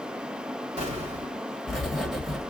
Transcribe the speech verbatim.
(no speech)